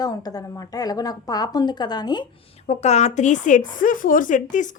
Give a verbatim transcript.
ఉంటుంది అనమాట. ఎలాగో నాకు పాప ఉంది కదా అని ఒక త్రీ సెట్స్ ఫోర్ సెట్ తీసుకు